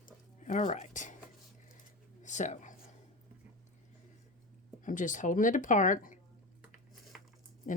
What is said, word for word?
All right. So, I'm just holding it apart.